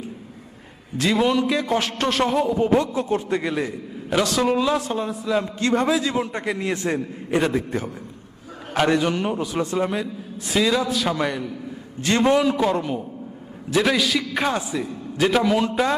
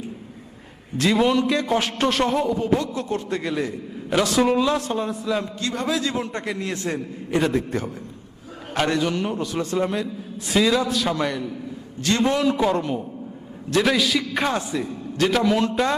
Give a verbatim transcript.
জীবনকে কষ্ট সহ উপভোগ্য করতে গেলে রাসূলুল্লাহ সাল্লাল্লাহু আলাইহি ওয়াসাল্লাম কিভাবে জীবনটাকে নিয়েছেন এটা দেখতে হবে। আর এজন্য রাসূলুল্লাহ সাল্লাল্লাহু আলাইহি ওয়াসাল্লামের সিরাত শামাইল, জীবন কর্ম, যেটাই শিক্ষা আছে, যেটা মনটা